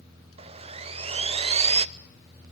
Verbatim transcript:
(no speech)